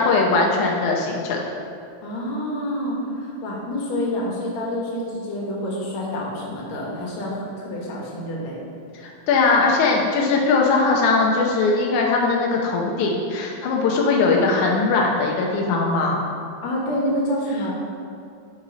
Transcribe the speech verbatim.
会完全的醒着。哦，哇，那所以两岁到六岁之间，如果是摔倒什么的，还是要很特别小心，对不对？对啊，而且就是譬如说，好像就是婴儿他们的那个头顶，他们不是会有一个很软的一个地方吗？啊，对，那个叫什么？